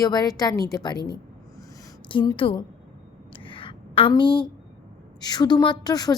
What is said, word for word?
দ্বিতীয়বারেরটা নিতে পারিনি। কিন্তু আমি শুধুমাত্র